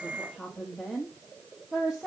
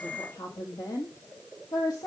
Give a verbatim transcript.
What happened then? There are